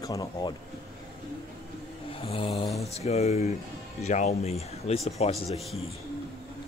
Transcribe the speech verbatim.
kind of odd. Uh, let's go Xiaomi. At least the prices are here.